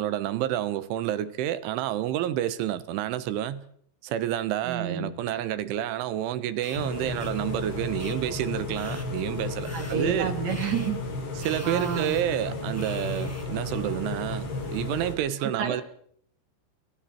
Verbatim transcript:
என்னோட நம்பர் அவங்க ஃபோன்ல இருக்கு. ஆனா, அவங்களும் பேசலன்னு அர்த்தம். நான் என்ன சொல்லுவேன், "சரிதான்டா, ம். எனக்கும் நேரம் கிடைக்கல. ஆனா, உன்கிட்டயும் வந்து என்னோட நம்பர் இருக்கு. நீயும் பேசியிருந்திருக்கலாம். நீயும் பேசல." அது அதேதாங்க. சில ஆ. பேருக்கு அந்த என்ன சொல்றதுன்னா, இவனே பேசல நாம